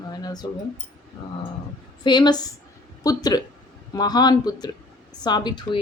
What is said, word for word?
என்ன சொல்லுவோம், ஃபேமஸ் புத்ரு, மகான் புத்ரு சாபித் ஹுயே